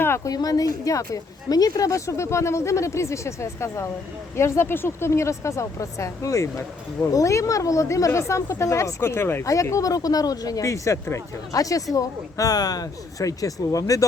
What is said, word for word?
Дякую, мене дякую. Мені треба, щоб ви, пане Володимире, прізвище своє сказали. Я ж запишу, хто мені розказав про це. Лимар Володимир. Лимар Володимир, да, ви сам Котелевський? Да, Котелевський. А якого року народження? п'ятдесят третього. А число? А, ще й число вам не